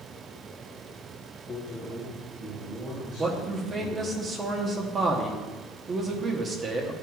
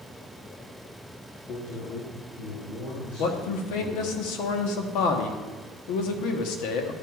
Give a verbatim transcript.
But through faintness and soreness of body, it was a grievous day of